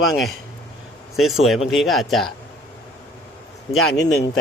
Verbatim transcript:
ว่าไงสวยๆบางทีก็อาจจะยากนิดนึง